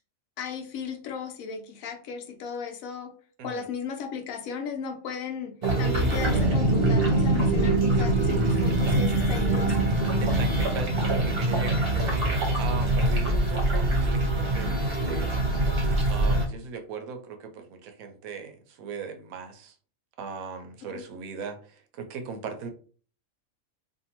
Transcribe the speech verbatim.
Hay filtros y de que hackers y todo eso, o las Ujú. mismas aplicaciones no pueden también quedarse con tus datos, almacenar tus datos y tus fotos, y eso es peligroso. Exactamente, este, ah, para mí este, ah, sí estoy de acuerdo, creo que, pues, mucha gente sube de más, am, sobre Ujú. su vida, creo que comparten